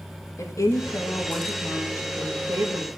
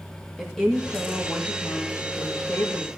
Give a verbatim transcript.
If any player wanted to count in favor